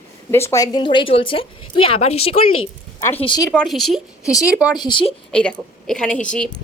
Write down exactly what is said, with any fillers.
বেশ কয়েকদিন ধরেই চলছে। তুই আবার হিসি করলি, আর হিসির পর হিসি, হিসির পর হিসি। এই দেখো এখানে হিসি,